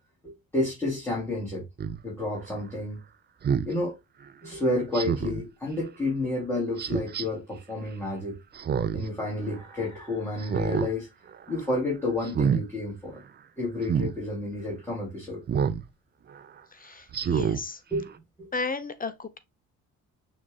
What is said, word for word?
Test is championship. You drop something, you know, swear quietly, and the kid nearby looks like you are performing magic. Then you finally get home and realize you forget the one thing you came for. Every trip is a mini sitcom episode. Yes. And uh, cook